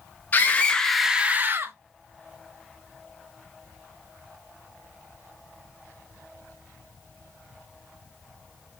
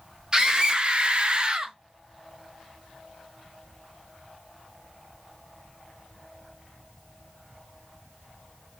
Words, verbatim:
(no speech)